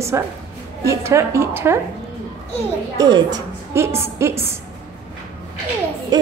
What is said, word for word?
This one. Eat her, eat her. Eat. It's, it's. It.